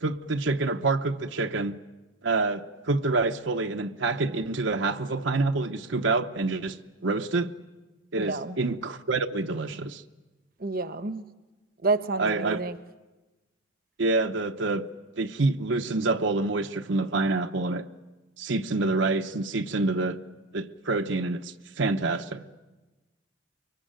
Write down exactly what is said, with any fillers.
cook the chicken or par cook the chicken, uh, cook the rice fully, and then pack it into the half of a pineapple that you scoop out and you just roast it. It is yeah. incredibly delicious. Yeah, that sounds I, amazing. I, yeah, the, the, the heat loosens up all the moisture from the pineapple and it seeps into the rice and seeps into the, the protein, and it's fantastic.